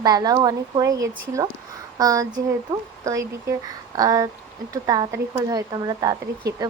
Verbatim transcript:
বেলাও অনেক হয়ে গেছিলো যেহেতু, তো এইদিকে একটু তাড়াতাড়ি হলে হয়তো আমরা তাড়াতাড়ি খেতে